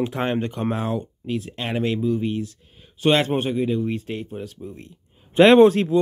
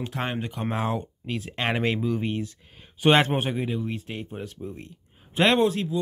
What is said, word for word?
time to come out, these anime movies. So that's most likely the release date for this movie. So I will see